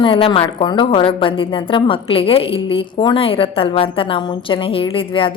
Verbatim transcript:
ಎಲ್ಲ ಮಾಡಿಕೊಂಡು ಹೊರಗೆ ಬಂದಿದ ನಂತರ ಮಕ್ಕಳಿಗೆ ಇಲ್ಲಿ ಕೋಣ ಇರುತ್ತಲ್ವ ಅಂತ ನಾವು ಮುಂಚೆನೇ ಹೇಳಿದ್ವಿ. ಅದು